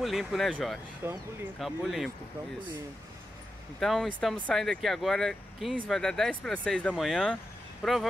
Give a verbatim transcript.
Limpo, né, Jorge? Campo limpo. Campo isso, limpo. Campo isso. limpo. Então estamos saindo aqui agora, quinze, vai dar dez para seis da manhã. Provavelmente